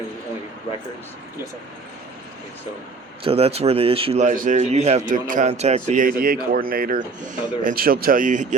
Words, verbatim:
Only records? Yes, sir. Okay, so. So that's where the issue lies there. You have to contact the A D A coordinator, and she'll tell you.